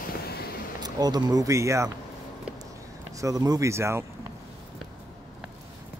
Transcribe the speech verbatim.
Oh, the movie, yeah. So the movie's out.